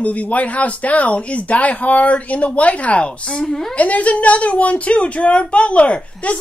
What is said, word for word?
movie, White House Down, is Die Hard in the White House. Mm-hmm. And there's another one too, Gerard Butler. This